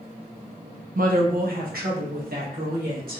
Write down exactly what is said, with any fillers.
Mother will have trouble with that girl yet.